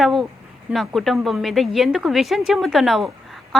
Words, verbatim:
నా కుటుంబం మీద ఎందుకు విషం చెమ్ముతున్నావు?